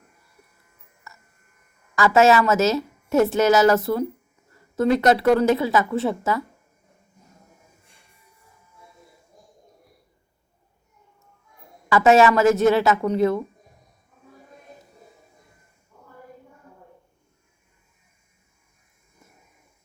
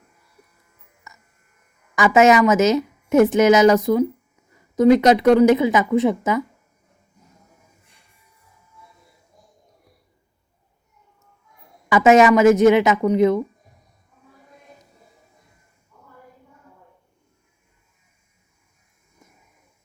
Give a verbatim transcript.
आता यामध्ये ठेचलेला लसूण तुम्ही कट करून देखील टाकू शकता. आता यामध्ये जिरे टाकून घेऊ.